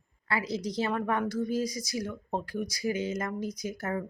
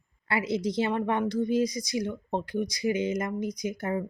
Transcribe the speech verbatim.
আর এদিকে আমার বান্ধবী এসেছিল, ওকেও ছেড়ে এলাম নিচে কারণ